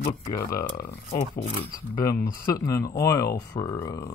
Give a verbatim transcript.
Look at, uh, opal that's been sitting in oil for, uh,